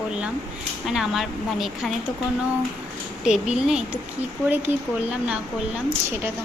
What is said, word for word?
করলাম, মানে আমার মানে এখানে তো কোনো টেবিল নেই, তো কি করে কি করলাম না করলাম সেটা তো